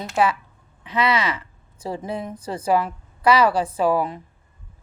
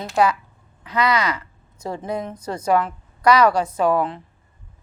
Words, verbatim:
กะห้าสูตรหนึ่งสูตรสองเก้ากับสอง